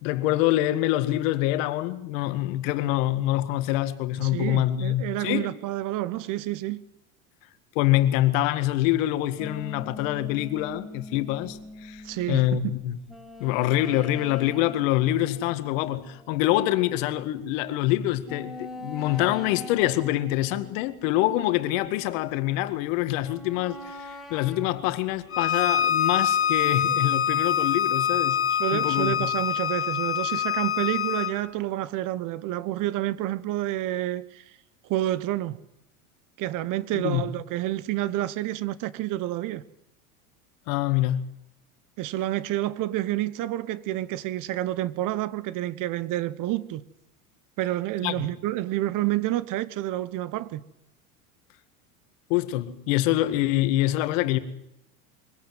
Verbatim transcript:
recuerdo leerme los libros de Eragon, no, creo que no, no los conocerás porque son sí, un poco más... Era ¿Sí? con la espada de valor, ¿no? Sí, sí, sí. Pues me encantaban esos libros, luego hicieron una patata de película, que flipas. Sí. Eh, horrible, horrible la película, pero los libros estaban súper guapos. Aunque luego termina, o sea, lo, la, los libros te, te montaron una historia súper interesante, pero luego como que tenía prisa para terminarlo. Yo creo que las últimas... En las últimas páginas pasa más que en los primeros dos libros, ¿sabes? Suele, poco... suele pasar muchas veces, sobre todo si sacan películas ya todo lo van acelerando. Le, le ha ocurrido también, por ejemplo, de Juego de Tronos, que realmente mm. lo, lo que es el final de la serie, eso no está escrito todavía. Ah, mira. Eso lo han hecho ya los propios guionistas porque tienen que seguir sacando temporadas, porque tienen que vender el producto. Pero en, en los libros, el libro realmente no está hecho de la última parte. Justo, y eso, y, y esa es la cosa que yo